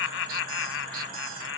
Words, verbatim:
(no speech)